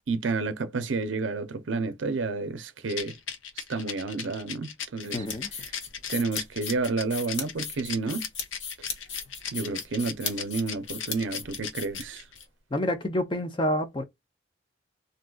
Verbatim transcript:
y tener la capacidad de llegar a otro planeta ya es que está muy avanzada, ¿no? Entonces Ujú. tenemos que llevarla a la buena porque si no, yo creo que no tenemos ninguna oportunidad. ¿Tú qué crees? No, mira que yo pensaba, por,